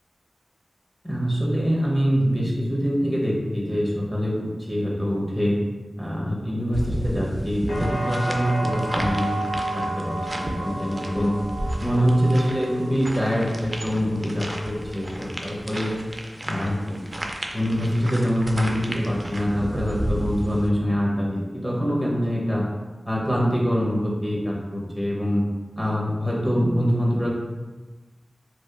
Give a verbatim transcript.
আসলে আমি বেশ কিছুদিন থেকে দেখছি যে সকালে উঠছি, হয়তো উঠে আ হয়তো ইউনিভার্সিটিতে যাচ্ছি। যেখানে ক্লাসে আমার খুব একটা মন রাখতে পারছি না কেন জানি। এবং মনে হচ্ছে যে আসলে খুবই টায়ার্ড একটা অনুভূতি কাজ করছে। তো তারপরে আ ইউনিভার্সিটিতে যেমন মন দিতে পারছি না। তারপরে হয়তো বন্ধু-বান্ধবের সঙ্গে আড্ডা দিচ্ছি। তখনও কেমন জানি একটা আ ক্লান্তিকর অনুভূতি কাজ করছে এবং আ হয়তো বন্ধু-বান্ধবরা